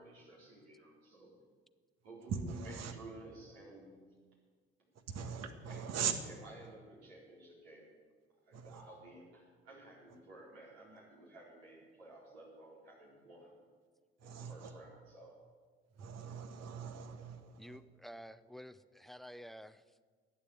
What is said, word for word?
interesting video. So hopefully they can join us and and get my M M A championship game. I- I'll be I'm happy with where I'm at. I'm happy with having made the playoffs, let alone having won the first round. So you uh, would have had I uh,